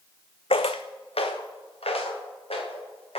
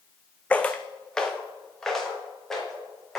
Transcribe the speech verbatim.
(no speech)